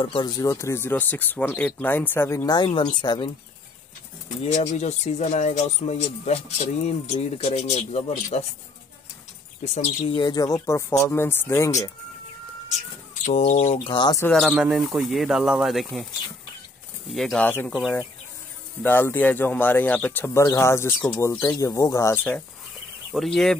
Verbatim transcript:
पर zero three zero six one eight nine seven nine one seven. ये अभी जो सीजन आएगा उसमें ये बेहतरीन ब्रीड करेंगे, ज़बरदस्त किस्म की ये जो है वो परफॉर्मेंस देंगे। तो घास वगैरह मैंने इनको ये डाला हुआ है, देखें ये घास इनको मैंने डाल दिया है, जो हमारे यहाँ पे छब्बर घास जिसको बोलते हैं, ये वो घास है। और ये